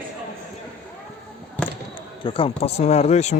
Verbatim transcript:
Gökhan pasını verdi. Şimdi